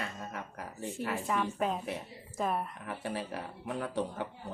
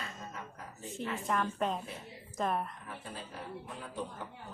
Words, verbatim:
นะครับกับเลขสี่สามแปดจ้ะนะครับจังได๋ก็มันมาตรงกับ